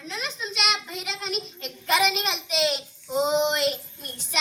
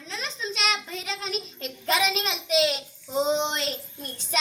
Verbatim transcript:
म्हणूनच तुमच्या बहिरेखाली एक घराने घालते. होय मी